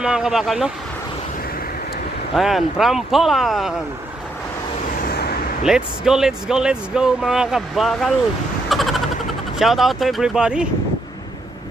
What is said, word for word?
mga kabakal, no? Ayan, from Poland. Let's go, let's go, let's go mga kabakal. Shout out to everybody.